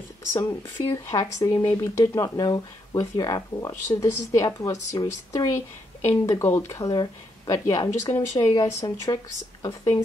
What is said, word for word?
some few hacks that you maybe did not know with your Apple Watch. So this is the Apple Watch Series three in the gold color. But yeah, I'm just going to show you guys some tricks of things